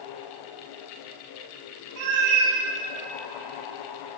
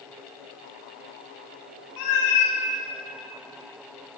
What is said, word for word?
(no speech)